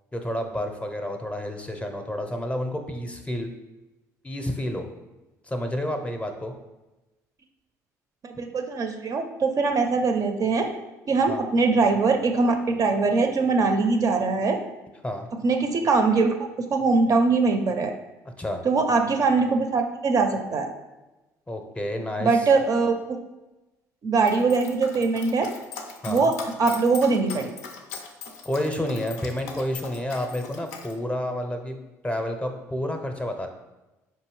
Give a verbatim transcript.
जो थोड़ा बर्फ वगैरह हो, थोड़ा हिल स्टेशन हो, थोड़ा सा मतलब उनको पीस फील पीस फील हो। समझ रहे हो आप मेरी बात को? मैं बिल्कुल समझ रही हूँ। तो फिर हम ऐसा कर लेते हैं कि हम हाँ अपने ड्राइवर, एक हमारे ड्राइवर है जो मनाली ही जा रहा है हाँ। अपने किसी काम के, उसका उसका होम टाउन ही वहीं पर है। अच्छा। तो वो आपकी फैमिली को भी साथ लेके जा सकता है। Okay nice. बट गाड़ी वगैरह की जो पेमेंट है वो हाँ आप लोगों को देनी पड़ेगी। कोई इशू नहीं है, पेमेंट कोई इशू नहीं है। आप मेरे को ना पूरा मतलब कि ट्रैवल का पूरा खर्चा बता